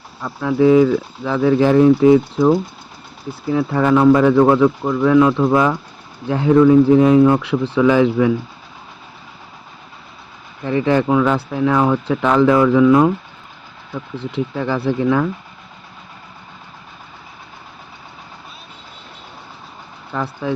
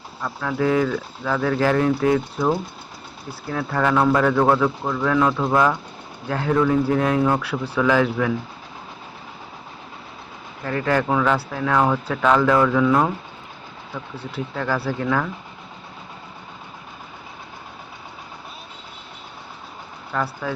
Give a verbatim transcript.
আপনাদের যাদের গাড়ি নিতে ইচ্ছুক স্ক্রিনে থাকা নম্বরে যোগাযোগ করবেন অথবা জাহিরুল ইঞ্জিনিয়ারিং ওয়ার্কশপে চলে আসবেন। গাড়িটা এখন রাস্তায় নেওয়া হচ্ছে টাল দেওয়ার জন্য, সব কিছু ঠিকঠাক আছে কিনা। রাস্তায়